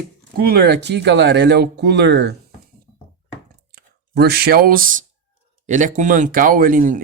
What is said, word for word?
cooler aqui, galera, ele é o cooler Bruxelles. Ele é com mancal, ele,